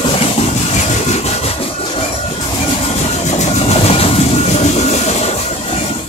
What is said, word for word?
(no speech)